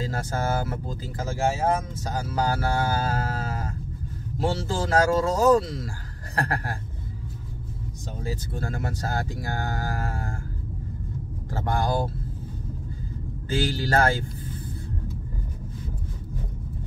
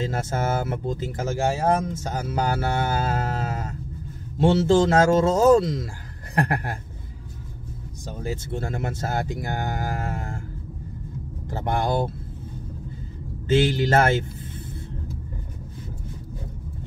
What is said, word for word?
nasa mabuting kalagayan saan man na mundo naroroon. So let's go na naman sa ating uh, trabaho, daily life.